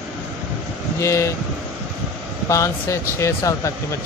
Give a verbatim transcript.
ये पाँच से छः साल तक के बच्चे